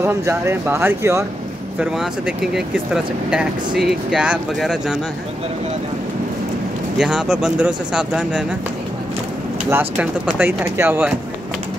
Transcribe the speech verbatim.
अब हम जा रहे हैं बाहर की ओर, फिर वहाँ से देखेंगे किस तरह से टैक्सी कैब वगैरह जाना है। यहाँ पर बंदरों से सावधान रहना, लास्ट टाइम तो पता ही था क्या हुआ है।